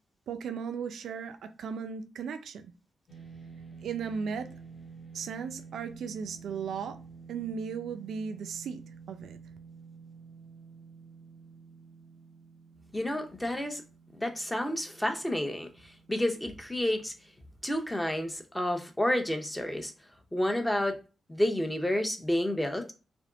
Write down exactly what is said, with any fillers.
Pokemon will share a common connection. In a myth sense, Arceus is the law and Mew will be the seat of it. You know, that is that sounds fascinating because it creates two kinds of origin stories. One about the universe being built